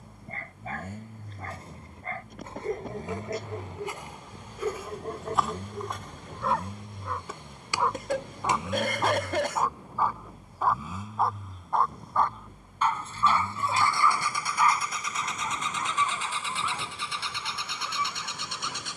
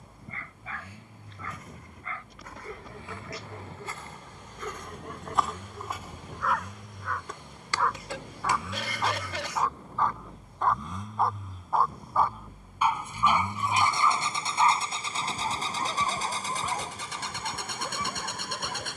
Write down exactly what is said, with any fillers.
(no speech)